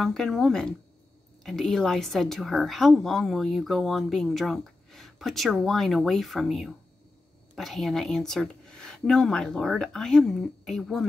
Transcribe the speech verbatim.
drunken woman. And Eli said to her, How long will you go on being drunk? Put your wine away from you. But Hannah answered, No, my lord, I am a woman